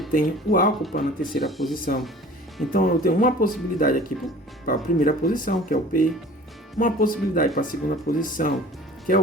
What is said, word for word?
tem o álcool na terceira posição. Então eu tenho uma possibilidade aqui para a primeira posição, que é o P, uma possibilidade para a segunda posição, que é o